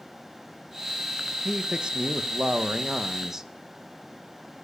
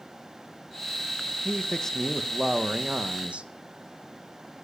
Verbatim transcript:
He fixed me with lowering eyes.